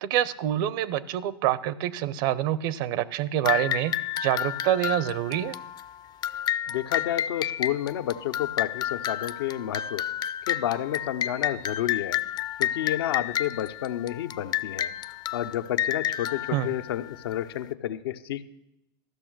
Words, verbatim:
तो क्या स्कूलों में बच्चों को प्राकृतिक संसाधनों के संरक्षण के बारे में जागरूकता देना जरूरी है? देखा जाए तो स्कूल में ना बच्चों को प्राकृतिक संसाधनों के महत्व के बारे में समझाना ज़रूरी है, क्योंकि ये ना आदतें बचपन में ही बनती हैं। और जब बच्चे ना छोटे हम्म। छोटे संरक्षण के तरीके सीख